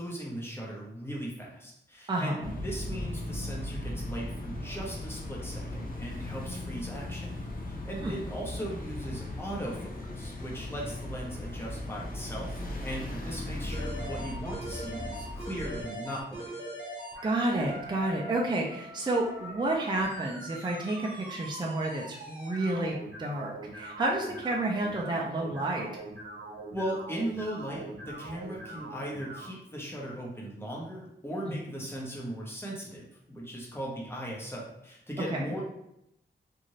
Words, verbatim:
closing the shutter really fast. Uh-huh. And this means the sensor gets light for just a split second and helps freeze action. And Hmm. it also uses autofocus, which lets the lens adjust by itself. And this makes sure what you want to see is clear and not blurry. Got it, got it. Okay, so what happens if I take a picture somewhere that's really dark? How does the camera handle that low light? Well, in low light, the camera can either keep the shutter open longer or make the sensor more sensitive, which is called the I S O, to get Okay. more